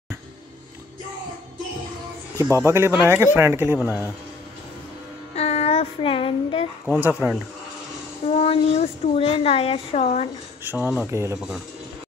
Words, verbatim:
कि बाबा के लिए बनाया कि फ्रेंड के लिए बनाया? आ, फ्रेंड। कौन सा फ्रेंड? वो न्यू स्टूडेंट आया, शॉन। शॉन, ओके, ये ले पकड़।